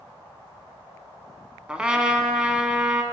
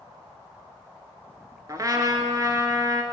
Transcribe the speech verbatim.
(no speech)